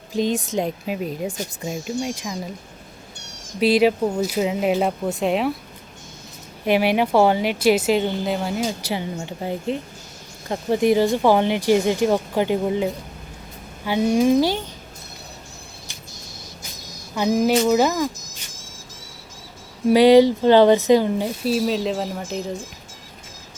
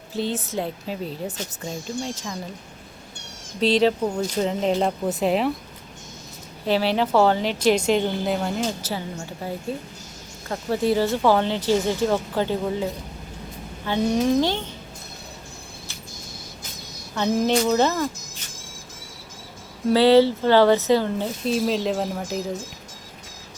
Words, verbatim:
Please like my video, subscribe to my channel. బీర పువ్వులు చూడండి ఎలా పూసాయో. ఏమైనా ఫాలినేట్ చేసేది ఉందేమని వచ్చానమాట పైకి. కాకపోతే ఈరోజు ఫాలినేట్ చేసేది ఒక్కటి కూడా లేవు. అన్నీ అన్నీ కూడా మేల్ ఫ్లవర్సే ఉన్నాయి, ఫీమేల్ లేవన్నమాట ఈరోజు.